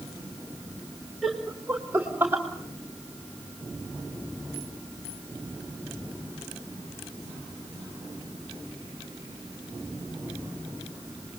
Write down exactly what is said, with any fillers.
(no speech)